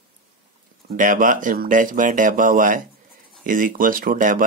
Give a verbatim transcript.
Dabba m dash by dabba y is equals to dabba